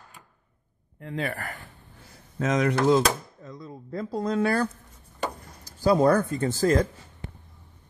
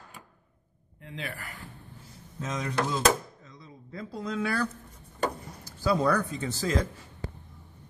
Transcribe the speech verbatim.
And there. Now there's a little a little dimple in there somewhere, if you can see it.